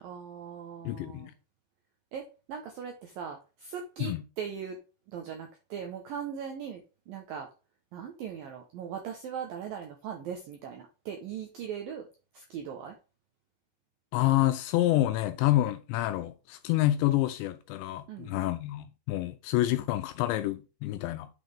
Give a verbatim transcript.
るけどね。え、なんかそれってさ、好きっていうのじゃなくて、もう完全になんか、なんていうんやろ、もう私は誰々のファンですみたいなって言い切れる好き度合い？ああ、そうね。多分、なんやろ。好きな人同士やったら、うん。なんやろな。もう数時間語れるみたいな